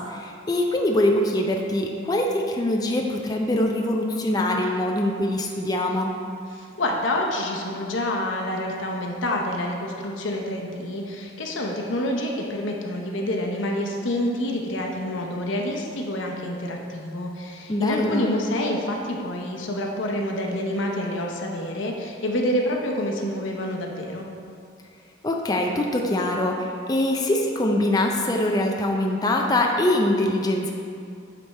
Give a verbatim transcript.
E quindi volevo chiederti, quali tecnologie potrebbero rivoluzionare il modo in cui li studiamo? Guarda, oggi ci sono già la realtà aumentata e la ricostruzione tre D, che sono tecnologie che permettono di vedere animali estinti ricreati in modo realistico e anche interattivo. In alcuni Bello. musei, infatti, puoi sovrapporre i modelli animati alle ossa vere e vedere proprio come si muovevano davvero. Ok, tutto chiaro. E se si combinassero realtà aumentata e intelligenza